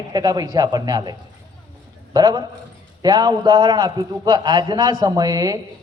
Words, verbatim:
ટકા પૈસા આપણને આલે, બરાબર? ત્યાં ઉદાહરણ આપ્યું હતું કે આજના સમયે